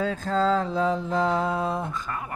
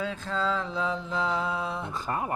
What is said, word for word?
Ga la la. Ga la.